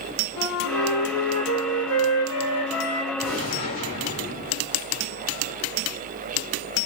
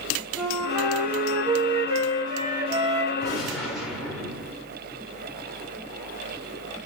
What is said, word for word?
(no speech)